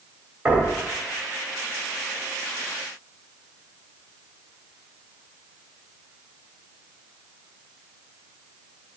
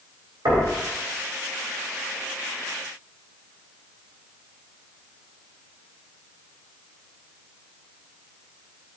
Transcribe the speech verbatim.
(no speech)